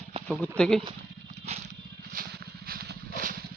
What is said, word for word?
পুকুর থেকে।